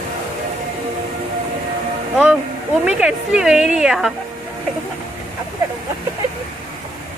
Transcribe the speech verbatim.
Oh, Umi can sleep already ah. Aku dah longgar.